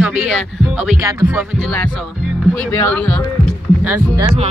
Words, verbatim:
Gonna be here. Oh, we got the fourth of July, so he barely here. That's that's my